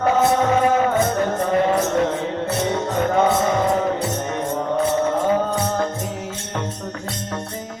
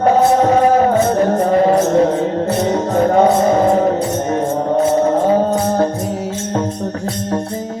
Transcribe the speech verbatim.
तुझे